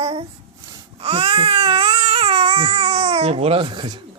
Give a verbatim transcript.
이게 뭐라는 거죠?